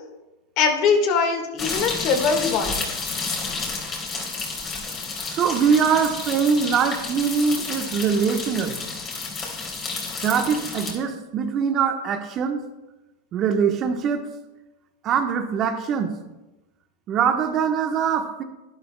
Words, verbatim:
Every choice, even a trivial one. So we are saying life meaning is relational, that it exists between our actions, relationships, and reflections rather than as a